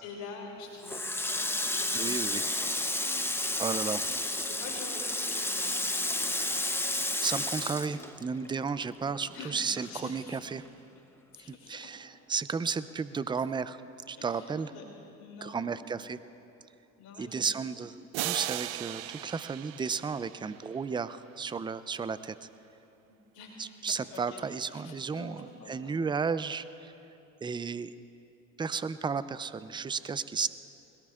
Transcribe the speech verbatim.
Oh là là. Ça me contrarie, ne me dérangez pas, surtout si c'est le premier café. C'est comme cette pub de grand-mère, tu t'en rappelles? Grand-mère café. Ils descendent tous avec, euh, toute la famille descend avec un brouillard sur, le, sur la tête. Ça te parle pas, ils, sont, ils ont un nuage et personne parle à personne jusqu'à ce qu'ils